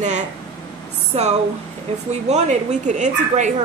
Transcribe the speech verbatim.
that. So if we wanted, we could integrate her